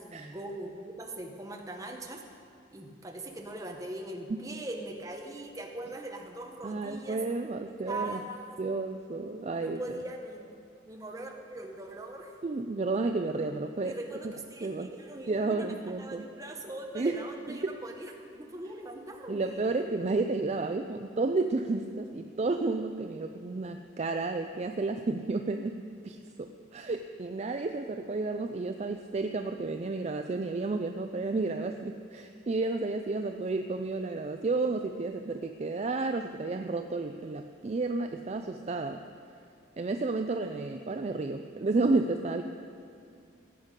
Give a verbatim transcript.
me angó, ¿qué pasé? ¿Cómo tan anchas? Y parece que no levanté bien el pie, me caí, ¿te acuerdas de las dos Ay, fue rodillas demasiado hinchadas? gracioso. No Ay, podía ni, ni mover el dolor. perdona que me ría, pero Y fue recuerdo que ustedes vinieron y demasiado una me jalaba de gracioso. un brazo, otra de la otra, y yo no podía, no podía Y lo levantarme. peor es que nadie te ayudaba. Había un montón de turistas y todo el mundo te miró con una cara de qué hace la señora en el piso. Y nadie se acercó a ayudarnos y yo estaba histérica porque venía mi grabación y habíamos viajado para ir a mi grabación. Y yo no sabía si ibas a poder ir conmigo a la grabación o si te ibas a tener que quedar o si te habías roto la pierna. Estaba asustada. En ese momento, ahora me río, en ese momento estaba